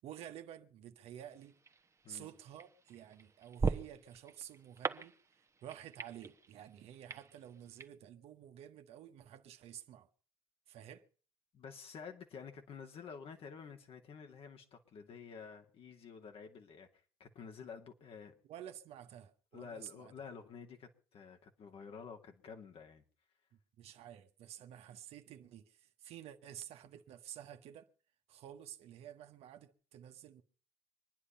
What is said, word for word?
وغالبا بتهيألي مم. صوتها يعني، او هي كشخص مغني راحت عليه. يعني هي حتى لو نزلت ألبوم جامد قوي محدش هيسمعه. فاهم؟ بس ساعات بت يعني كانت منزلة أغنية تقريبا من سنتين اللي هي مش تقليدية، ايزي، وده العيب اللي يعني كانت منزلة ألبوم آه ولا سمعتها لا ولا الأغ- لا سمعتها. الأغنية دي كانت آه، كانت فايرالة وكانت جامدة يعني. مش عارف، بس انا حسيت ان في ناس سحبت نفسها كده خالص، اللي هي مهما قعدت تنزل